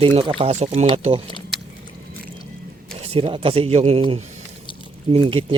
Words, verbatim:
din nakapasok ang mga to. Sira kasi yung minggit niya.